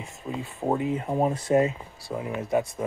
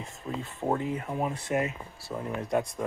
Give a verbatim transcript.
three forty, I want to say. So anyways, that's the